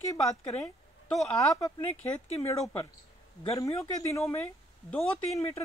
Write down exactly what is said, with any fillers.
की बात करें तो आप अपने खेत की मेड़ों पर गर्मियों के दिनों में दो तीन मीटर